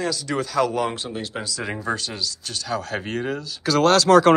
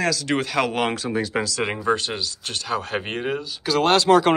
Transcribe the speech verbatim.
It has to do with how long something's been sitting versus just how heavy it is. Because the last mark on